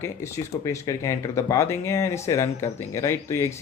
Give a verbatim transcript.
इस चीज़ को पेस्ट करके एंटर दबा देंगे एंड इसे रन कर देंगे, राइट। तो ये